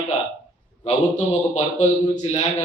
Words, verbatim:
ప్రభుత్వం ఒక పర్పస్ గురించి ల్యాండ్